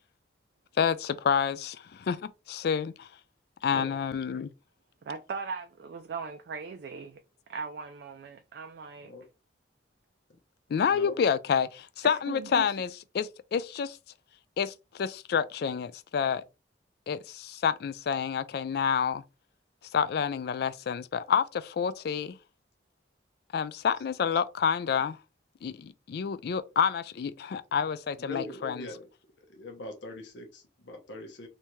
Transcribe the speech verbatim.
third surprise soon. And um, I thought I was going crazy at one moment. I'm like, no, you'll be okay. Saturn return is it's it's just it's the stretching. It's the it's Saturn saying, okay, now start learning the lessons. But after forty, um, Saturn is a lot kinder. You you, you I'm actually you, I would say to make friends. Yeah, about thirty-six, about thirty-six.